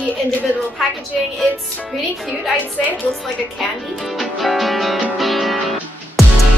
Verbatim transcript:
the individual packaging. It's pretty cute, I'd say. It looks like a candy.